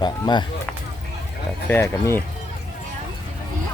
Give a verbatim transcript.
มากาแฟก็มี